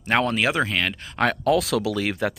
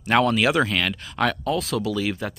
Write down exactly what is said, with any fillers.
Now, on the other hand, I also believe that